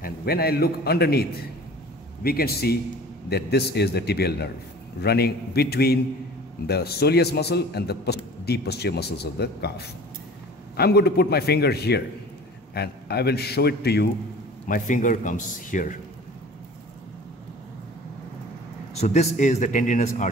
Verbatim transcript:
And when I look underneath, we can see that this is the tibial nerve running between the soleus muscle and the deep posterior muscles of the calf. I'm going to put my finger here and I will show it to you. My finger comes here. So this is the tendinous artery.